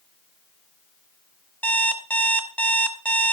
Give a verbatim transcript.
(no speech)